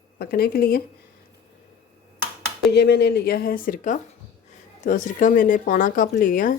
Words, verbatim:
पकने के लिए। तो ये मैंने लिया है सिरका, तो सिरका मैंने पौना कप लिया है।